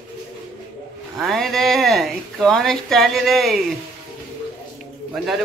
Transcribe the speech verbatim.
अरे कौन स्टाइल रे बंदा